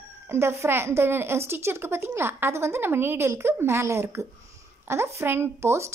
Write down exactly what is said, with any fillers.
இந்த ஃப்ர இந்த ஸ்டிச் இருக்குது பார்த்திங்களா, அது வந்து நம்ம நீடிலுக்கு மேலே இருக்குது. அதான் ஃப்ரண்ட் போஸ்ட்.